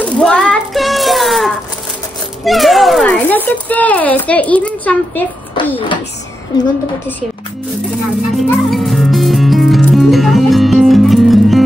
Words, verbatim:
What? Lord, look at this. There are even some fifties. I'm going to put this here.